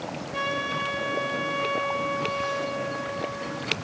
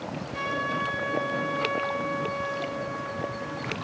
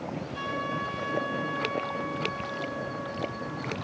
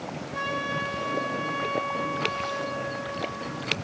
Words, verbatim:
(no speech)